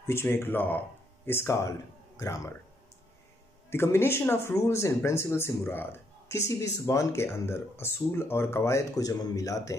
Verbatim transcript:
which make law is called grammar. The combination of rules and principles से मुराद किसी भी ज़ुबान के अंदर असूल और कवायद को जब हम मिलाते